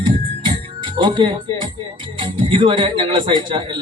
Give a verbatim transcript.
okay, ഇതുവരെ ഞങ്ങളെ സഹിച്ച